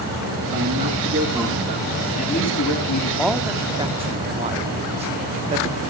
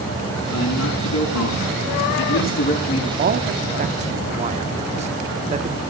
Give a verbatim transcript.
and not to go home, at least directly all that the facts required, that the